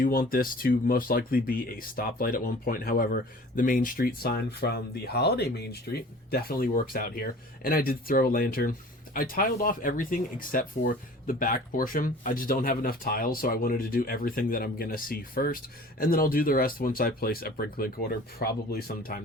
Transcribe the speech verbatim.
do want this to most likely be a stoplight at one point. However, the Main Street sign from the Holiday Main Street definitely works out here. And I did throw a lantern. I tiled off everything except for the back portion. I just don't have enough tiles, so I wanted to do everything that I'm going to see first. And then I'll do the rest once I place a Bricklink order, probably sometime